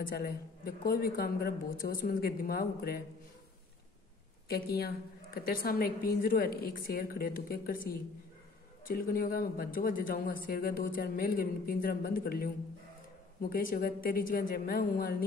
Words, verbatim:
चले देख कोई भी काम करे बहुत सोच समझ के दिमाग उकरे क्या किया कि तेरे सामने एक पिंजरो है एक शेर खड़े तू क्या कर सी चिल को नहीं होगा मैं भज्जो भज्जो जाऊंगा शेर का दो चार मेल के पिंजरा बंद कर लूँ मुकेश होगा तेरी जगह मैं हूँ